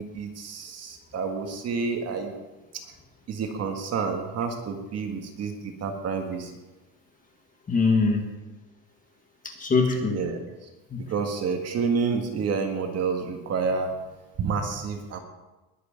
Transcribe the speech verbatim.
it's I would say I is a concern has to be with this data privacy. Mm, so true. Yes, because uh, training A I models require massive